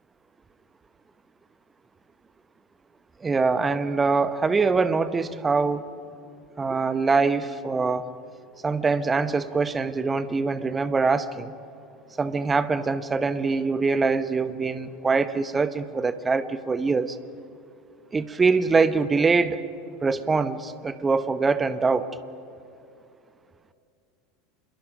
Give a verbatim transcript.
Yeah, and uh, have you ever noticed how uh, life uh, sometimes answers questions you don't even remember asking? Something happens, and suddenly you realize you've been quietly searching for that clarity for years. It feels like you delayed response uh, to a forgotten doubt.